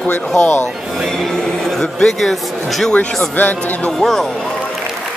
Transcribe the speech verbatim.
Hall, the biggest Jewish event in the world.